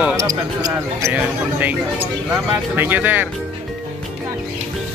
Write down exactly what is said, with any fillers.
Ano, personal. Ayun, thank, thank you, sir.